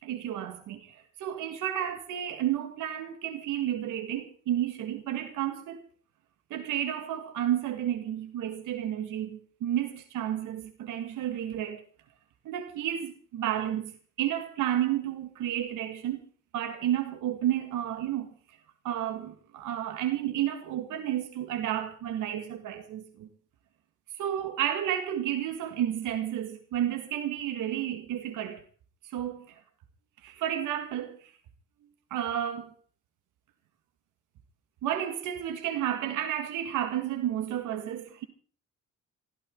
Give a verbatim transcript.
if you ask me. So, in short, I'll say no plan can feel liberating initially, but it comes with the trade off of uncertainty, wasted energy, missed chances, potential regret. And the key is balance. Enough planning to create direction, but enough open, uh, you know, um, uh, I mean, enough openness to adapt when life surprises you. So, I would like to give you some instances when this can be really difficult. So, for example, uh, one instance which can happen, and actually it happens with most of us, is